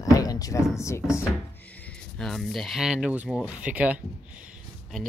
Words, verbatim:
eight and two thousand six. Um, the handle was more thicker, and